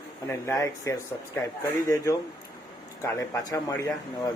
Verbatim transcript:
અને like share subscribe કરી દેજો. કાલે પાછા મળ્યા નવા